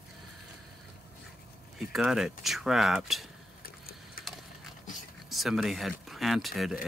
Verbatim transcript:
He got it trapped. Somebody had planted